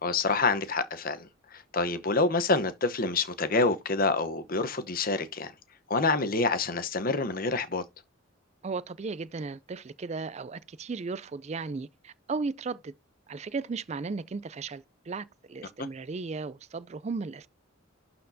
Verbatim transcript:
هو الصراحة عندِك حق فعلًا. طيب ولو مثلًا الطفل مش متجاوب كده أو بيرفض يشارك يعني، هو أنا أعمل إيه عشان أستمر من غير إحباط؟ هو طبيعي جدًا إن الطفل كده أوقات كتير يرفض يعني أو يتردد، على فكرة ده مش معناه إنك أنت فشلت، بالعكس اهم. الاستمرارية والصبر هم الأساس،